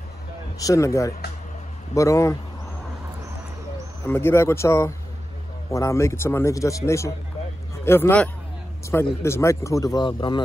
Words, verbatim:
Shouldn't have got it. But um, I'm gonna get back with y'all when I make it to my next destination. If not, this might, this might conclude the vlog, but I'm not